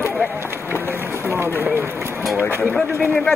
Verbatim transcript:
You couldn't have been in